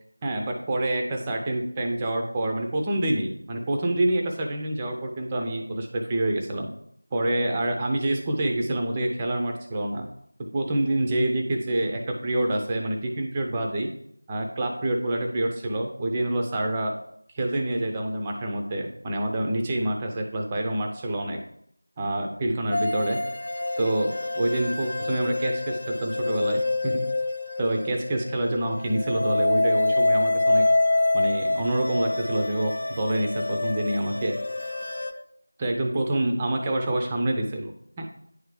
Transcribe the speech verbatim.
হ্যাঁ, বাট পরে একটা সার্টেন টাইম যাওয়ার পর মানে প্রথম দিনই মানে প্রথম দিনই একটা সার্টেন টাইম যাওয়ার পর কিন্তু আমি ওদের সাথে ফ্রি হয়ে গেছিলাম। পরে আর আমি যে স্কুল থেকে গেছিলাম ওদিকে খেলার মাঠ ছিল না। তো প্রথম দিন যেয়ে দেখি যে একটা পিরিয়ড আছে মানে টিফিন পিরিয়ড বাদেই ক্লাব পিরিয়ড বলে একটা পিরিয়ড ছিল। ওই দিন হলো স্যাররা খেলতে নিয়ে যাইতো আমাদের মাঠের মধ্যে, মানে আমাদের নিচেই মাঠ আছে প্লাস বাইরেও মাঠ ছিল অনেক আহ পিলখানার ভিতরে। তো ওই দিন প- প্রথমে আমরা ক্যাচ ক্যাচ খেলতাম ছোটবেলায়। তো ওই ক্যাচ ক্যাচ খেলার জন্য আমাকে নিছিল দলে, ওইটা ওই সময় আমার কাছে অনেক মানে অন্যরকম লাগতেছিল যে ও দলে নিছে প্রথম দিনই আমাকে। তো একদম প্রথম আমাকে আবার সবার সামনে দিছিল। হ্যাঁ,